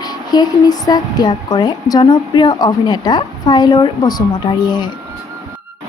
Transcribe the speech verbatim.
শেষ নিশ্বাস ত্যাগ কৰে জনপ্ৰিয় অভিনেতা ফাইলৰ বসুমতাৰীয়ে।